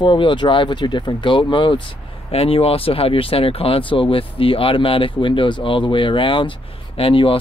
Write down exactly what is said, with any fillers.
four-wheel drive with your different GOAT modes, and you also have your center console with the automatic windows all the way around, and you also